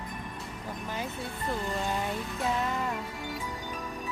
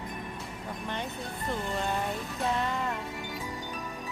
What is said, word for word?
ดอกไม้สวยๆจ้า